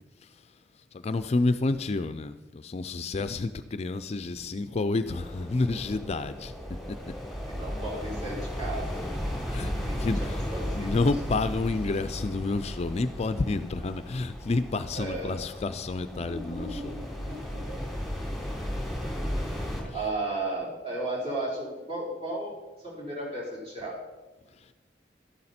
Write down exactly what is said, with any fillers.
Só que era um filme infantil, né? Eu sou um sucesso entre crianças de cinco a oito anos de idade. Que não pagam o ingresso do meu show, nem podem entrar, nem passam na classificação etária do meu show. Ah, eu acho, eu acho. Qual, qual a sua primeira peça de teatro?